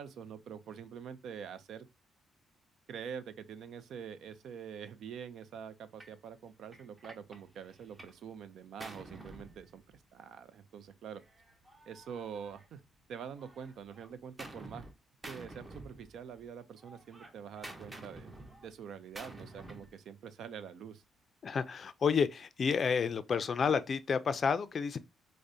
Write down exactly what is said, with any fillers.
falso, ¿no? Pero por simplemente hacer creer de que tienen ese, ese bien, esa capacidad para comprárselo, claro, como que a veces lo presumen de más o simplemente son prestadas. Entonces, claro, eso te va dando cuenta, ¿no? Al final de cuentas, por más que sea superficial la vida de la persona, siempre te vas a dar cuenta de, de su realidad, ¿no? O sea, como que siempre sale a la luz. Oye, y, eh, en lo personal, ¿a ti te ha pasado? ¿Qué dice?